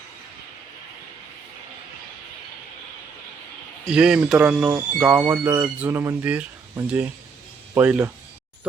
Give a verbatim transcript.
हे मित्रांनो गावामधलं जुनं मंदिर म्हणजे पहिलं